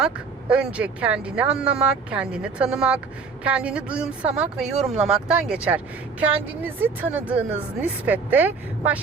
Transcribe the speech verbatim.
önce kendini anlamak, kendini tanımak, kendini duyumsamak ve yorumlamaktan geçer. Kendinizi tanıdığınız nispette başka